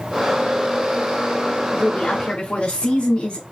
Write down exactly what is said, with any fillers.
We'll be out here before the season is